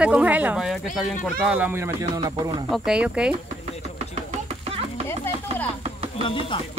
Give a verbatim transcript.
te por congela. Una, pues, vaya que está bien cortada, la vamos a ir metiendo una por una. Ok, ok. ¿Esa es dura? Blandita.